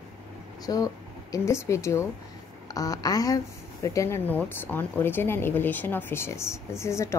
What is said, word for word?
So in this video uh, I have written a notes on origin and evolution of fishes. This is a topic